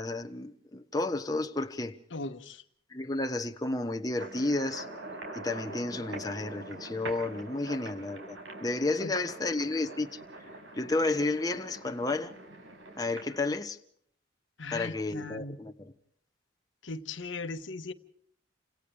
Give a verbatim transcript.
Todos, todos, porque Todos. películas así como muy divertidas y también tienen su mensaje de reflexión y muy genial, la verdad. Deberías ir a ver esta de Lilo y Stitch. Yo te voy a decir el viernes cuando vaya, a ver qué tal es, para Ay, que... claro. Qué chévere, sí, sí.